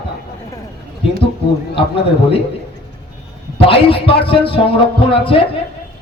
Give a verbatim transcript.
কিন্তু আপনাদের বলি বাইশ পার্সেন্ট সংরক্ষণ আছে